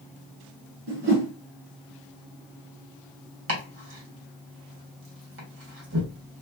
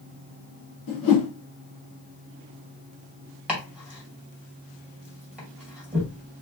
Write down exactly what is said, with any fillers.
(no speech)